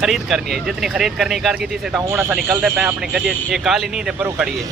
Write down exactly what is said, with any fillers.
खरीद करनी है। जितनी खरीद करनी कर की थी से तो हूँ अस निकलते पे अपनी गड्डी एक काली नहीं ते परू खड़ी है।